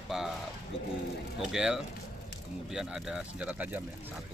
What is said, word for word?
Pak buku togel, kemudian ada senjata tajam ya satu.